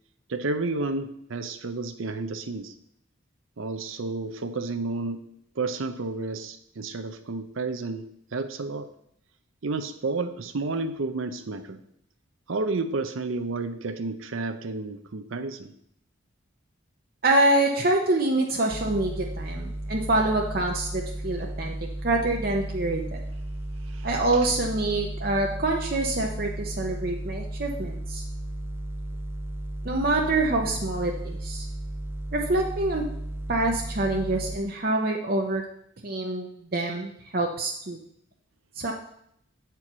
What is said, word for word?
that everyone has struggles behind the scenes. Also, focusing on personal progress instead of comparison helps a lot. Even small, small improvements matter. How do you personally avoid getting trapped in comparison? I try to limit social media time and follow accounts that feel authentic rather than curated. I also make a conscious effort to celebrate my achievements, no matter how small it is. Reflecting on past challenges and how I overcame them helps too. So,